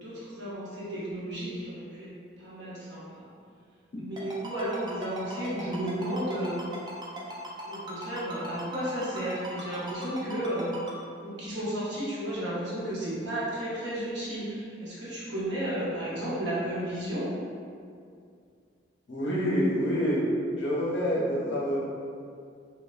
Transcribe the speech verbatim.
D'autres avancées technologiques qui auraient pu être pas mal sympas. Mais voilà, des avancées où je me demande, heu, au contraire, heu, à quoi ça sert? J'ai l'impression que, heu, ou qui sont sorties, tu vois, j'ai l'impression que c'est pas très, très utile. Est-ce que tu connais, heu, par exemple, l'Apple Vision? Oui, oui, je reconnais le fameux.